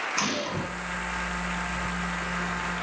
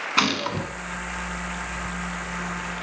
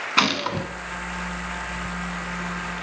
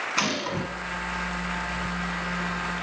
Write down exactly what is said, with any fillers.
(no speech)